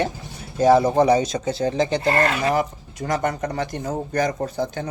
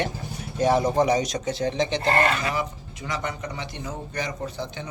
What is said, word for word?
એ આ લોકો લાવી શકે છે. એટલે કે તમે નવા જૂના પાન કાર્ડમાંથી નવું ક્યુઆર કોડ સાથેનું